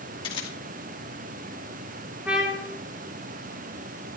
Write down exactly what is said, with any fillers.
(no speech)